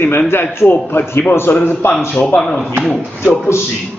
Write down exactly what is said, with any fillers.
你们在做题目的时候，那个是棒球棒那种题目就不行。